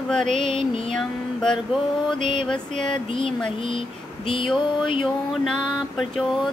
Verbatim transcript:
वरेण्यं भर्गो देवस्य धीमहि धियो यो न प्रचोदयात्।